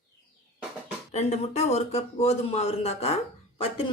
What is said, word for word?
ரெண்டு முட்டை ஒரு கப் கோதுமை மாவு இருந்தாக்கா பத்து